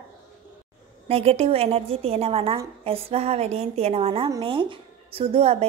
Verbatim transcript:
negative energy තියෙනවා නම් S වහ වැඩියෙන් තියෙනවා නම් මේ සුදු අබය